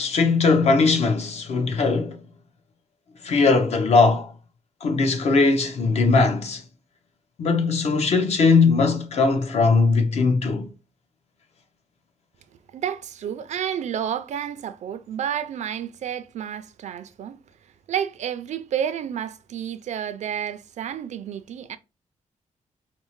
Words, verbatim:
Stricter punishments would help. Fear of the law could discourage demands. But social change must come from within too. That's true, and law can support, but mindset must transform. Like every parent must teach uh, their son dignity